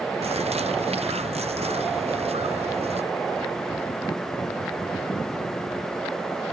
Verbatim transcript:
(no speech)